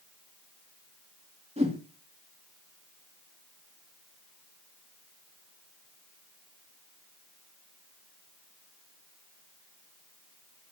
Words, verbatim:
(no speech)